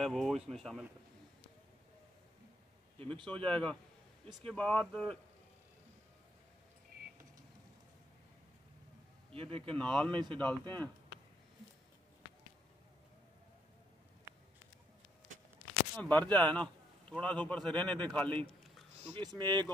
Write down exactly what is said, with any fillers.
वो इसमें शामिल करते हैं। ये मिक्स हो जाएगा। इसके बाद ये देखें नाल में इसे डालते हैं। भर जाए ना, थोड़ा सा ऊपर से रहने दे खाली, क्योंकि इसमें एक